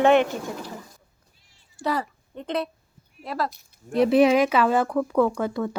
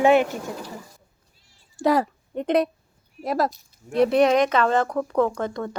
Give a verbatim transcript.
एक एक धर इकडे. हे बघ हे भेळे कावळा खूप कोकत होता.